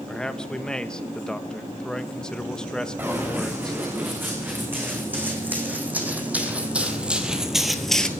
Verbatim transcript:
Perhaps we may, said the doctor, throwing considerable stress upon the words.